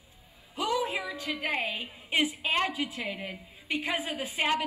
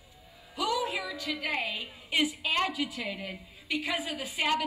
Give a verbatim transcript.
Who here today is agitated because of the sabotage